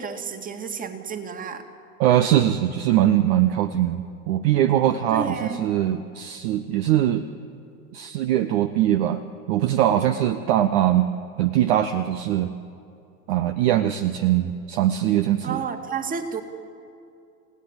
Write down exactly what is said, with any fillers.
的时间是相近的啦。呃，是是是，就是蛮蛮靠近的。我毕业过后，他好像对，是四也是四月多毕业吧，我不知道，好像是大啊、本地大学都是啊、一样的时间，三四月这样子。哦，他是读